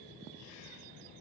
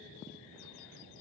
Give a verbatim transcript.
(no speech)